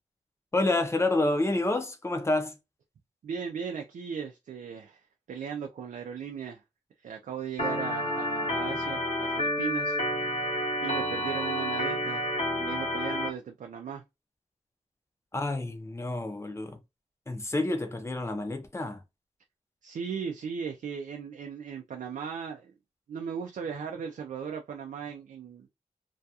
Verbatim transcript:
Hola Gerardo, ¿bien y vos? ¿Cómo estás? Bien, bien, aquí este, peleando con la aerolínea. Eh, acabo de llegar a, a- a Asia, a Filipinas, y me perdieron una maleta. Vengo peleando desde Panamá. Ay, no, boludo. ¿En serio te perdieron la maleta? Sí, sí, es que en, en, en Panamá no me gusta viajar de El Salvador a Panamá en, en,